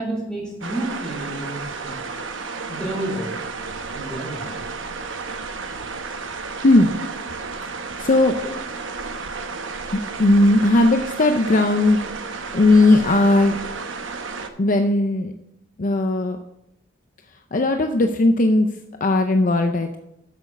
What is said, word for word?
habits makes you feel grounded in your life. Hmm. So, mm, habits that ground me are when uh, a lot of different things are involved. I think.